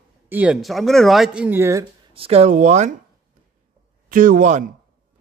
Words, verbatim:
one. So I'm going to write in here scale one, two, one.